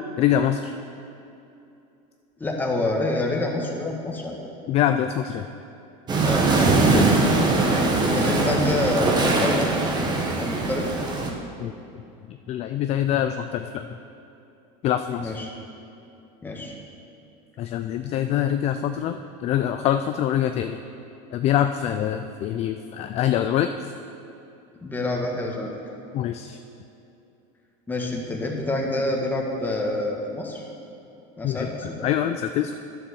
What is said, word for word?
رجع مصر. لا هو رجع رجع مصر بيلعب في مصر عادي. بيلعب دلوقتي في مصر يعني. اللعيب بتاعي ده مش محترف، لا بيلعب في مصر. ماشي ماشي عشان اللعيب بتاعي ده رجع فترة، رجع خرج فترة ورجع تاني. بيلعب في في يعني في أهلي أو زمالك؟ بيلعب أهلي أو زمالك. ماشي ماشي. انت اللعيب بتاعك ده بيلعب في مصر؟ انا سألت. أيوه أنت سألت.